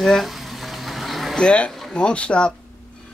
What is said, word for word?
Yeah. Yeah, won't stop.